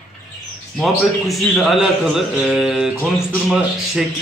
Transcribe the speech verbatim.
Muhabbet kuşuyla alakalı e, konuşturma şekli